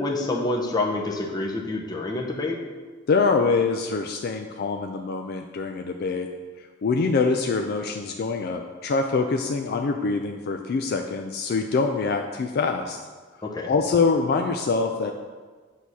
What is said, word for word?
when someone strongly disagrees with you during a debate? There are ways for staying calm in the moment during a debate. When you notice your emotions going up, try focusing on your breathing for a few seconds so you don't react too fast. Okay. Also, remind yourself that